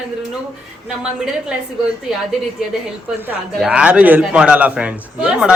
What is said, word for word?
ಅಂದ್ರೂ ನಮ್ಮ ಮಿಡಲ್ ಕ್ಲಾಸಿಗೆ ಅಂತೂ ಯಾವುದೇ ರೀತಿಯಾದ ಹೆಲ್ಪ್ ಅಂತ ಆಗಲ್ಲ. ಯಾರು ಹೆಲ್ಪ್ ಮಾಡಲ್ಲ ಫ್ರೆಂಡ್ಸ್.